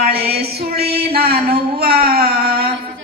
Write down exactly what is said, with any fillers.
ಸುಳಿ ನಾನವ್ವ